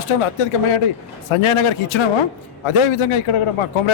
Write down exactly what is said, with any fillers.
రాష్ట్రంలో అత్యధికమైన సంజయ్ నగర్కి ఇచ్చినామో అదేవిధంగా ఇక్కడ కూడా మా కొమర